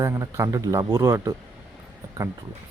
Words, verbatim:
അങ്ങനെ കണ്ടിട്ടില്ല, അപൂർവമായിട്ട് കണ്ടിട്ടുള്ളൂ.